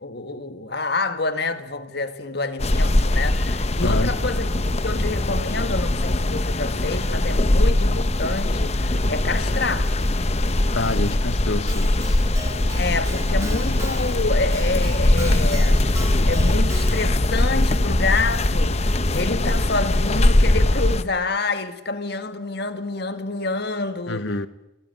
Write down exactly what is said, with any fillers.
o, o- a água, né, do- vamos dizer assim, do alimento, né? E outra Claro. coisa que, que eu te recomendo, não sei se você já fez, mas é muito importante, é castrar. Ah, a gente castrou sim. É, porque é muito, é, é- é muito estressante pro gato. Ele tá sozinho, querer cruzar, ele fica miando, miando, miando, miando. Uhum.